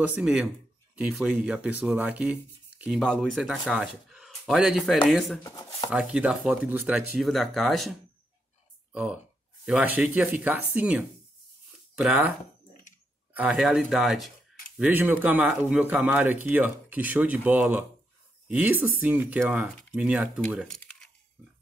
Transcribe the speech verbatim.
assim mesmo. Quem foi a pessoa lá que, que embalou isso aí na caixa. Olha a diferença aqui da foto ilustrativa da caixa. Ó, eu achei que ia ficar assim, ó, pra a realidade. Veja o meu, cama, o meu Camaro aqui, ó, que show de bola, ó. Isso sim que é uma miniatura.